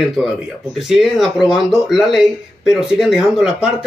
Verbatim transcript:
todavía, porque siguen aprobando la ley, pero siguen dejando la parte